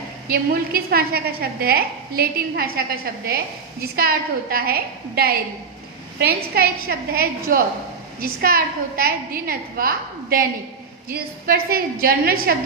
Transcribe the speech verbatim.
ये मूल किस भाषा का शब्द है? लैटिन भाषा का शब्द है, जिसका अर्थ होता है डायरी। फ्रेंच का एक शब्द है जॉब, जिसका अर्थ होता है दिन अथवा दैनिक, जिस पर से जर्नल शब्द